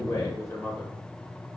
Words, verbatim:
Way with their mother.